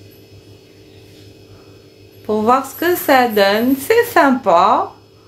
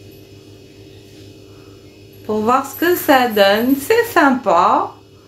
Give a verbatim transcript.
pour voir ce que ça donne. C'est sympa.